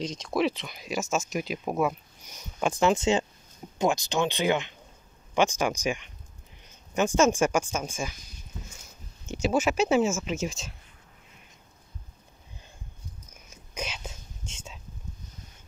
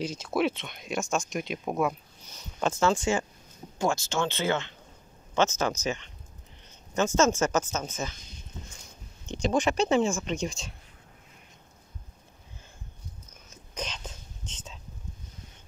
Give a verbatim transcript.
Берите курицу и растаскивайте ее по углам. Подстанция, подстанция, подстанция. Констанция, подстанция. И ты будешь опять на меня запрыгивать? Кэт, иди сюда.